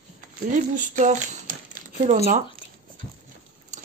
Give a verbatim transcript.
les boosters que l'on a.